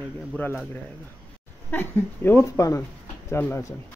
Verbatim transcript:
बुरा लग रहा है यूं पाना चल ला चल